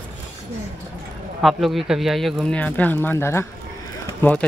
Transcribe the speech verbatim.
आप लोग भी कभी आइए घूमने यहाँ पे हनुमान धारा बहुत